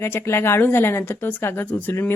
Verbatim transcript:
चकल्या गाळून झाल्यानंतर तोच कागद उचलून मी